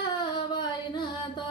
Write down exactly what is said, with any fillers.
वायनात